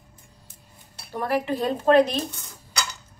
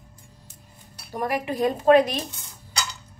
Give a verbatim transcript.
তোমাকে একটু হেল্প করে দিই।